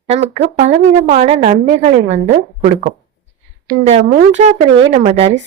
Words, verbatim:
நமக்கு பலவிதமான நன்மைகளை வந்து கொடுக்கும். இந்த மூன்றாம் பிறையை நம்ம தரிசி